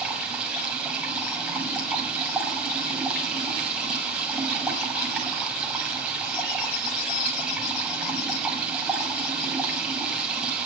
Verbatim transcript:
(no speech)